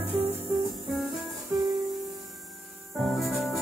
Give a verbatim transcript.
(no speech)